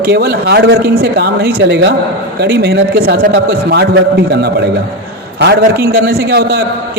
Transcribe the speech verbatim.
केवल hard working से काम नहीं चलेगा, कड़ी मेहनत के साथ साथ आपको स्मार्ट वर्क भी करना पड़ेगा। हार्ड वर्किंग करने से क्या होता है